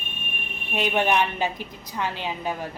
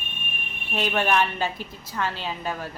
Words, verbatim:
हे बघा अंडा किती छान आहे अंडा बघा.